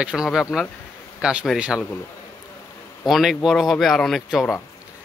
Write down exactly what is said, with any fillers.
Collection হবে আপনার কাশ্মীরি শালগুলো, অনেক বড় হবে আর অনেক চওড়া।